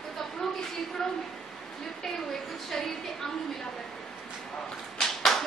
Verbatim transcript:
तो कपड़ों के चित्रों में लिपटे हुए कुछ शरीर के अंग मिला करते।